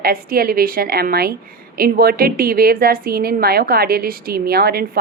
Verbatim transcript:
S T elevation M I. Inverted T waves are seen in myocardial ischemia or in